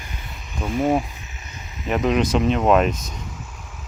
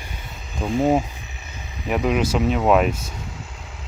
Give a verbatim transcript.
Тому я дуже сумніваюся,